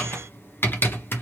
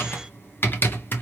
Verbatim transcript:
(no speech)